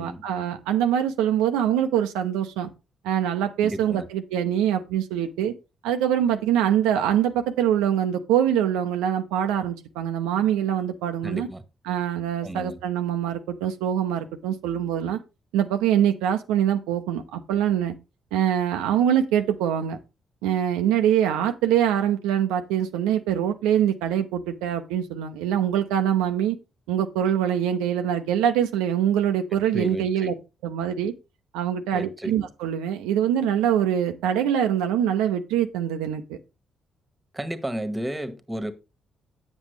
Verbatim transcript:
அ அ அந்த மாரி சொல்லும்போது அவங்களுக்கு ஒரு சந்தோஷம். அ நல்லா பேசவும் கண்டிப்பா. கத்துக்கிட்டியா நீ? அப்படின்னு சொல்லிட்டு. அதுக்கப்புறம் பார்த்தீங்கன்னா, அந்த அந்த பக்கத்துல உள்ளவங்க, அந்த கோவில்ல உள்ளவங்கலாம் பாட ஆரம்பிச்சிருப்பாங்க. அந்த மாமிகள்லாம் வந்து பாடுங்கன்னா, கண்டிப்பா. அ அந்த ஆமாங்க. சகஸ்ரநாமமா இருக்கட்டும், ஸ்லோகமா இருக்கட்டும் சொல்லும்போதெல்லாம், இந்த பக்கம் என்னைய கிராஸ் பண்ணி தான் போகணும். அப்பலாம் ந அ அவங்களும் கேட்டு போவாங்க. "அ என்னடி ஆத்துலயே ஆரம்பிக்கலான்னு பார்த்தியேன்னு சொன்னேன். இப்ப ரோட்லயே நீ கடைய போட்டுட்ட" அப்படின்னு சொல்லுவாங்க. "எல்லாம் உங்களுக்கா தான் மாமி. உங்க குரல் வளம் என் கையில தான் இருக்கு." எல்லார்ட்டயும் சொல்லுவேன். "உங்களுடைய குரல் வெற்றி, என் கையில்" வெற்றி, அப்படின்ற மாதிரி அவங்ககிட்ட வெற்றி. அடிக்கடி நான் சொல்லுவேன். இது வந்து நல்ல ஒரு தடைகளா இருந்தாலும் நல்ல வெற்றிய தந்தது எனக்கு. கண்டிப்பாங்க. இது ஒரு